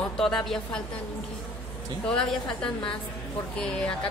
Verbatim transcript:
Todavía faltan, ¿sí? Todavía faltan más, porque acá